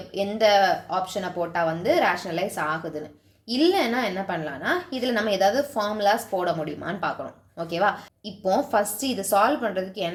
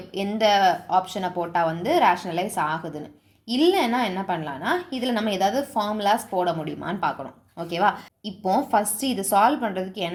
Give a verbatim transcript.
எந்த ஆப்ஷனை போட்டால் வந்து ரேஷனலைஸ் ஆகுதுன்னு. இல்லைன்னா என்ன பண்ணலான்னா இதில் நம்ம ஏதாவது ஃபார்முலாஸ் போட முடியுமான்னு பார்க்கணும். ஓகேவா? இப்போ ஃபஸ்ட்டு இது சால்வ் பண்ணுறதுக்கு என்ன